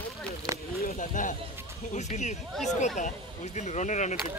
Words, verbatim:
उस दिन किसको था? उस दिन रोने रोने